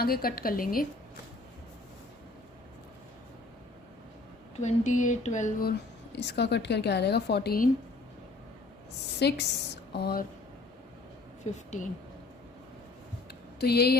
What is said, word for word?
आगे कट कर लेंगे। ट्वेंटी एट ट्वेल्व और इसका कट करके आ जाएगा फोर्टीन सिक्स और फिफ्टीन। तो यही